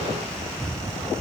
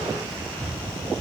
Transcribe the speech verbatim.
(no speech)